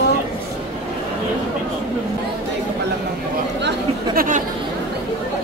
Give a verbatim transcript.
Teka pa lang ng